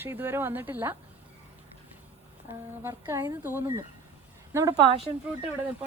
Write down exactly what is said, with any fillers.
പക്ഷെ ഇതുവരെ വന്നിട്ടില്ല. വർക്കായെന്ന് തോന്നുന്നു. നമ്മുടെ പാഷൻ ഫ്രൂട്ട് ഇവിടെ